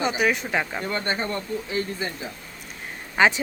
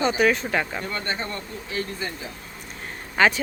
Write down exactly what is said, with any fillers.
সতেরোশো টাকা। এবার দেখাবো আপু এই ডিজাইনটা। আচ্ছা